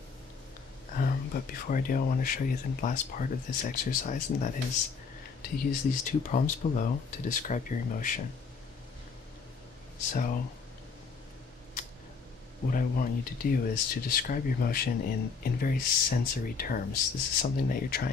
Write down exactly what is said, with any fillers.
Um, but before I do, I want to show you the last part of this exercise, and that is to use these two prompts below to describe your emotion. So what I want you to do is to describe your emotion in, in very sensory terms. This is something that you're trying